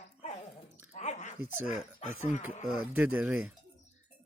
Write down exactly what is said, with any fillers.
It's uh, I think uh, Dedere.